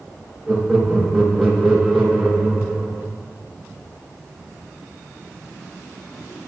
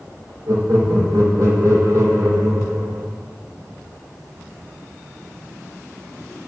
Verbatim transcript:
(no speech)